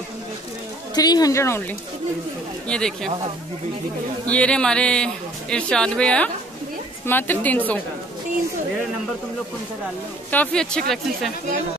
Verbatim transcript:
Three hundred only. ये देखिए, ये रहे हमारे इरशाद भैया, मात्र तीन सौ। नंबर तुम लोग कौन सा डाल लो। काफी अच्छे कलेक्शन है।